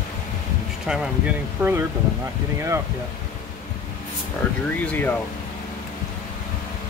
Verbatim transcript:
Each time I'm getting further, but I'm not getting it out yet. Larger easy out.